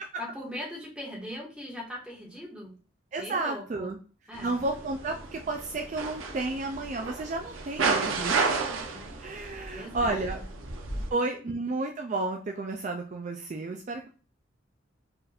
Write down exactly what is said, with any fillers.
Tá por medo de perder o que já tá perdido? Bem louco. Exato. É. Não vou comprar porque pode ser que eu não tenha amanhã. Você já não tem hoje. Olha, Verdade. foi muito bom ter conversado com você. Eu espero que